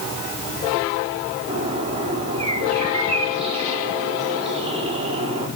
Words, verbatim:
(no speech)